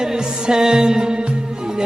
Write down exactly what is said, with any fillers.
Sen